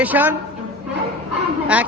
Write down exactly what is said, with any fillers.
Station.